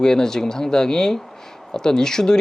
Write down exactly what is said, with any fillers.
에는 지금 상당히 어떤 이슈들이